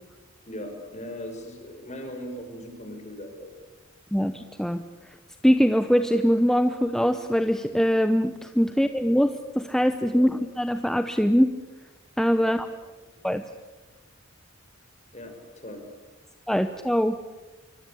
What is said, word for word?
Ja, ja, es ist meiner Meinung nach auch 'n super Mittelwert dafür. Ja, total. Speaking of which, ich muss morgen früh raus, weil ich, ähm, zum Training muss. Das heißt, ich muss mich leider verabschieden, aber bald. Ja, toll. Bis bald. Tschau.